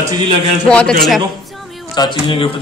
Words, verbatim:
चाची जी लेके आए चाची जी ने गिफ्ट